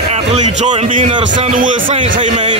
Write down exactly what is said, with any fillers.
Athlete Jordan being of the Sandalwood Saints. Hey, man,